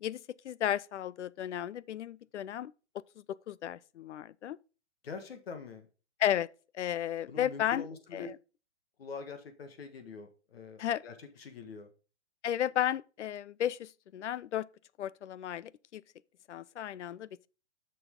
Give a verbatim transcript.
yedi sekiz ders aldığı dönemde benim bir dönem otuz dokuz dersim vardı. Gerçekten mi? Evet, eee, Bunun ve mümkün ben, olması bile eee kulağa gerçekten şey geliyor, eee, gerçek dışı geliyor. Eee, ve ben, eee, beş üstünden dört buçuk ortalamayla iki yüksek lisansı aynı anda bitirdim.